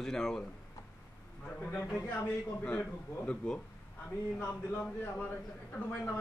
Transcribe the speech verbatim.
জি নাম বলেন। চট্টগ্রাম থেকে আমি এই কম্পিউটারে ঢুকবো ঢুকবো আমি নাম দিলাম যে আমার একটা ডোমেইন নাম